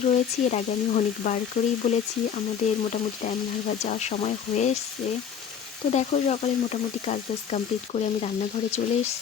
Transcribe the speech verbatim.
রয়েছি। এর আগে আমি অনেকবার করেই বলেছি আমাদের মোটামুটি ডায়মন্ড হারবার যাওয়ার সময় হয়ে এসছে। তো দেখো সকালে মোটামুটি কাজ বাজ কমপ্লিট করে আমি রান্নাঘরে চলে এসেছি।